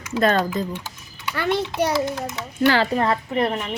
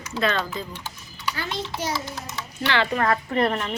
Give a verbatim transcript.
দাঁড়াও দেবো আমি তেল দেবো না, তোমার হাত পুড়ে যাবে না। আমি